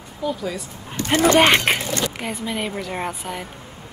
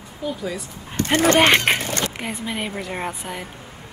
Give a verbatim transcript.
Hold please. And we're back! Guys, my neighbors are outside.